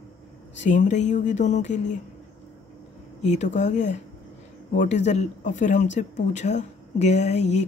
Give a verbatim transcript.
Same रही होगी दोनों के लिए, ये तो कहा गया है। व्हाट इज़ द, और फिर हमसे पूछा गया है ये